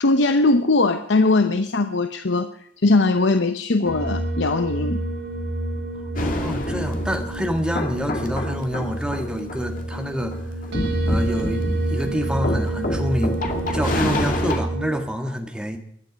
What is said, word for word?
中间路过，但是我也没下过车，就相当于我也没去过辽宁。哦，这样。但黑龙江，你要提到黑龙江，我知道有一个，它那个，呃，有一个地方很很出名，叫黑龙江鹤岗，那儿的房子很便宜。